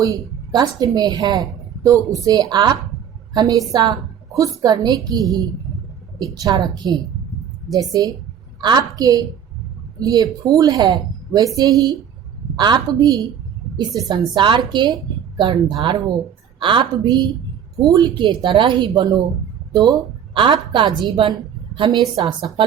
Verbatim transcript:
कोई कष्ट में है तो उसे आप हमेशा खुश करने की ही इच्छा रखें। जैसे आपके लिए फूल है, वैसे ही आप भी इस संसार के कर्णधार हो। आप भी फूल के तरह ही बनो तो आपका जीवन हमेशा सफल